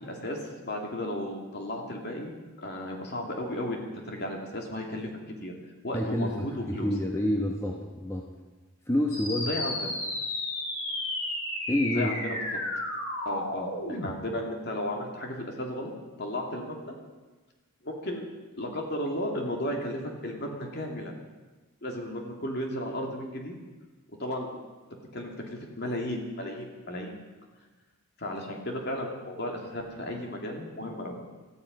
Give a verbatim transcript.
الأساس، بعد كده لو طلّعت الباقي آآ هيبقى صعب أوي، أوي إن أنت ترجع للأساس وهيكلّفك كتير، وقت ومجهود هيكلّفك وفلوس. كتير، إيه بالضبط، بالضبط. فلوس ووقت. زي عندنا. إيه، زي إيه. عندنا بالضبط. آه، آه. إحنا عندنا إن أنت لو عملت حاجة في الأساس غلط، طلّعت المبنى، ممكن لا قدّر الله الموضوع يكلّفك المبنى كاملًا، لازم المبنى كلّه ينزل على الأرض من جديد، وطبعًا أنت بتتكلّم في تكلفة ملايين، ملايين، ملايين. فعلشان كده فعلًا موضوع الأساسيات في أي مجال مهم أوي.